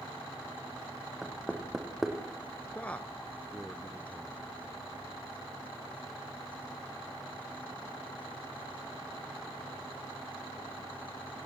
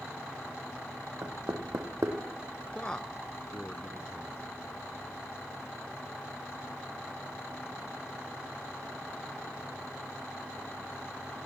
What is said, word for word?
Fuck.